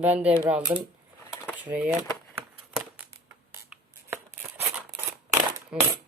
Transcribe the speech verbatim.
Ben devraldım şurayı. Hı.